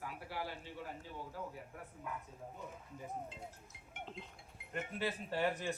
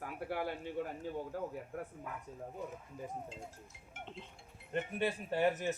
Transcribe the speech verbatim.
సంతకాలన్నీ కూడా అన్నీ ఒకటే ఒక అడ్రస్ని మార్చేలాగా ఒక రికమెండేషన్ తయారు చేసుకున్నాం. రికమెండేషన్ తయారు చేసుకుని